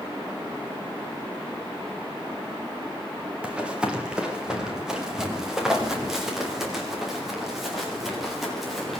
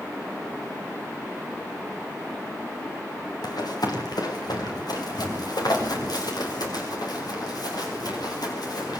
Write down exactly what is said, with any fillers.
(no speech)